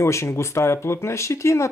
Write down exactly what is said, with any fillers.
очень густая плотная щетина.